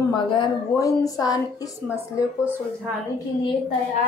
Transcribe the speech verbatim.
मगर वो इंसान इस मसले को सुलझाने के लिए तैयार